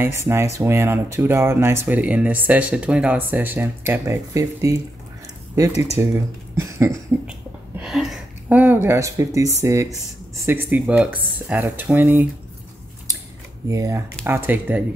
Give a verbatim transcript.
Nice, nice win on a two dollar. Nice way to end this session. twenty dollar session. Got back fifty, fifty-two. Oh gosh, fifty-six, sixty bucks out of twenty. Yeah, I'll take that.